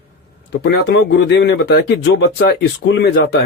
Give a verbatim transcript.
तो पुण्यात्मा, गुरुदेव ने बताया कि जो बच्चा स्कूल में जाता है